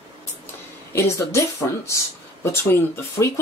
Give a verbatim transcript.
It is the difference between the frequency